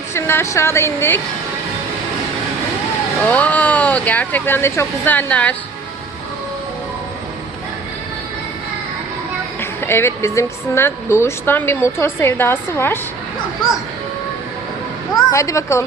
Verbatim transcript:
Şimdi aşağıda indik. Oo, gerçekten de çok güzeller. Evet, bizimkisinden doğuştan bir motor sevdası var. Hadi bakalım.